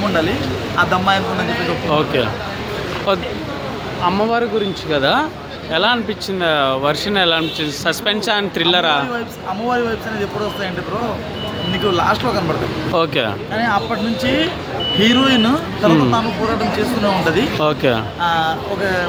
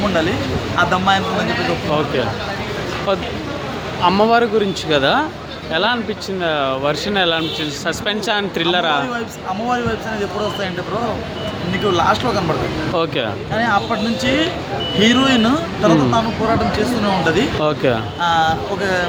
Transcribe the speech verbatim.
ఉండాలి ఆ దమ్మాయి అనుకుందని చెప్పి. ఓకే, అమ్మవారి గురించి కదా, ఎలా అనిపించింది వర్షన్? ఎలా అనిపించింది? Suspense and థ్రిల్లరా? అమ్మవారి వైబ్స్ అనేది ఎప్పుడు వస్తాయంటే బ్రో నీకు లాస్ట్లో కనబడతాయి. ఓకే, కానీ అప్పటి నుంచి హీరోయిన్ తర్వాత తాను పోరాటం చేస్తూనే ఉంటుంది. ఓకే, ఒక